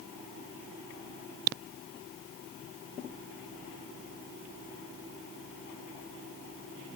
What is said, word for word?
(no speech)